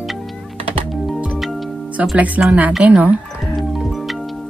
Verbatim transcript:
So, flex lang natin, no?